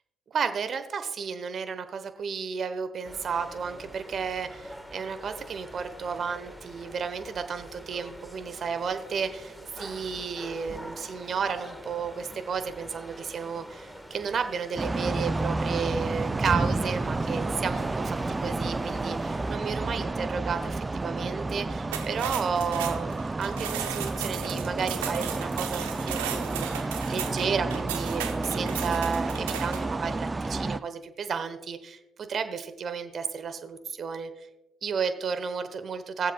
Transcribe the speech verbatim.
Guarda, in realtà sì, non era una cosa a cui avevo pensato, anche perché è una cosa che mi porto avanti veramente da tanto tempo, quindi sai a volte si mhmm, si ignorano un po' queste cose pensando che siano che non abbiano delle vere e proprie cause, ma che siamo un po' fatti così, quindi non mi ero mai interrogata effettivamente, però anche questa soluzione di magari fare una cosa un pochino più leggera, quindi senza evitando magari latticini o cose più pesanti, potrebbe effettivamente essere la soluzione. Io e torno morto molto tar